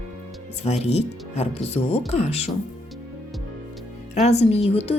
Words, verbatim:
Зваріть гарбузову кашу. Разом її готують